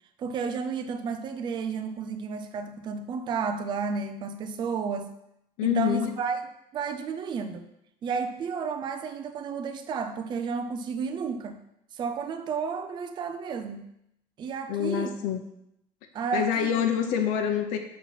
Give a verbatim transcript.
Porque eu já não ia tanto mais para a igreja, não conseguia mais ficar com tanto contato lá, né, com as pessoas. Então isso Uhum. vai, vai diminuindo. E aí piorou mais ainda quando eu mudei de estado, porque eu já não consigo ir nunca. Só quando eu tô no meu estado mesmo. E Ah, aqui, sim. Mas aí aqui onde você mora não tem